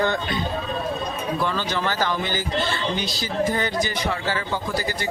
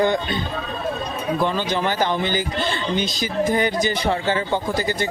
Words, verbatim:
গণজমায়েত আওয়ামী লীগ নিষিদ্ধের যে সরকারের পক্ষ থেকে যে